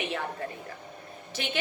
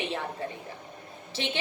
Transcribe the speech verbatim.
तैयार करेगा। ठीक है।